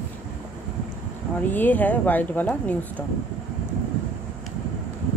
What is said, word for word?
और ये है वाइट वाला न्यू स्टॉक।